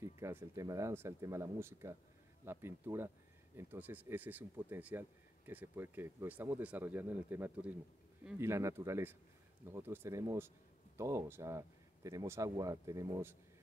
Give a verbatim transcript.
el tema de danza, el tema de la música, la pintura. Entonces ese es un potencial que, se puede, que lo estamos desarrollando en el tema de turismo. Uh-huh. Y la naturaleza. Nosotros tenemos todo, o sea, tenemos agua, tenemos